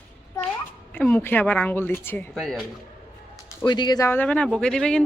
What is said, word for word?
মুখে আবার আঙ্গুল দিচ্ছে। ওইদিকে যাওয়া যাবে না, বকে দিবে কিন্তু।